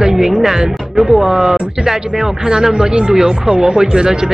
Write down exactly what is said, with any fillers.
的云南，如果不是在这边我看到那么多印度游客，我会觉得这边